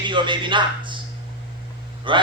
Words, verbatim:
Or maybe not.